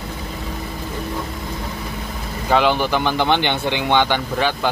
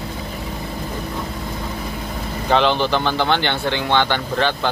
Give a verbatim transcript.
Kalau untuk teman-teman yang sering muatan berat